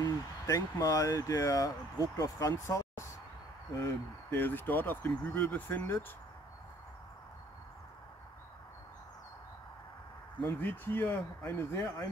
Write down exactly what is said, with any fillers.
Ein Denkmal der Burgdorf-Franzhaus, äh, der sich dort auf dem Hügel befindet. Man sieht hier eine sehr